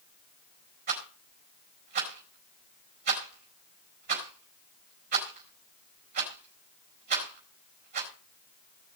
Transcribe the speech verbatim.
(no speech)